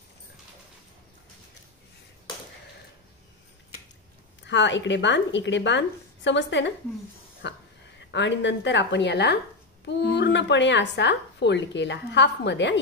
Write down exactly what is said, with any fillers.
हा इकडे बांध, इकडे बांध, समजतंय ना? हा. आणि नंतर आपण याला पूर्णपणे असा फोल्ड केला हाफ मध्ये.